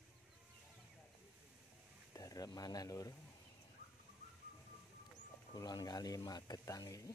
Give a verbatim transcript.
Derep maneh lur. Kulon kali Magetan iki.